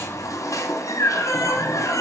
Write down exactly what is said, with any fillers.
(no speech)